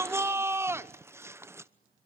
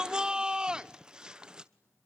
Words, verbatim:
(no speech)